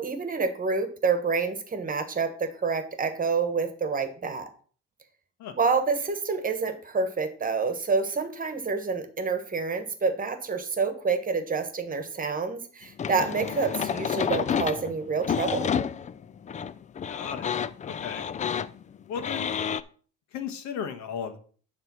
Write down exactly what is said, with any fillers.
even in a group, their brains can match up the correct echo with the right bat. Huh. While the system isn't perfect, though, so sometimes there's an interference, but bats are so quick at adjusting their sounds that mix-ups usually don't cause any real trouble. Got it. Okay. Well, then, considering all of